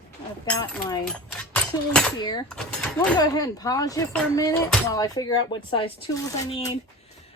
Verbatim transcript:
I've got my tools here. I'm going to go ahead and pause you for a minute while I figure out what size tools I need.